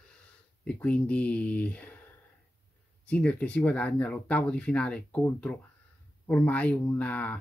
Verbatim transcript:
e quindi Sinner che si guadagna l'ottavo di finale contro ormai una